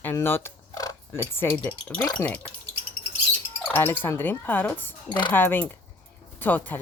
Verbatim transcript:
and not, let's say, the V neck. Alexandrine parrots, they're having totally